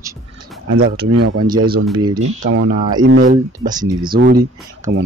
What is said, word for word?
anaweza kutumiwa kwa njia hizo mbili. Kama una email basi ni vizuri, kama